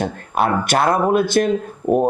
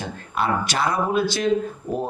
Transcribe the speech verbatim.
আর যারা বলেছেন ও